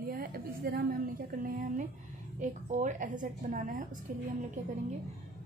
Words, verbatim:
लिया है। अब इसी तरह में हमने क्या करना है, हमने एक और ऐसा सेट बनाना है। उसके लिए हम लोग क्या करेंगे,